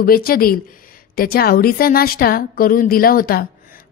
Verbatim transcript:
शुभेच्छा देईल. त्याच्या आवडीचा नाश्ता करून दिला होता.